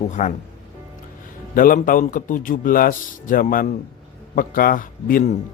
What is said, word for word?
Tuhan. Dalam tahun ketujuh belas zaman Pekah bin